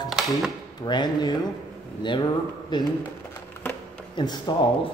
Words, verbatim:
complete, brand new, never been installed.